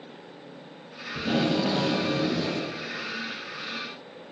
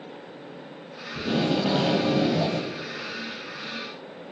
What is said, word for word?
(no speech)